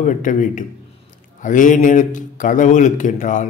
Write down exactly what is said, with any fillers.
வெட்ட வேண்டும். அதே நேரத்தில் கதவுகளுக்கு என்றால்